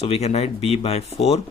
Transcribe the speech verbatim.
So we can write b by four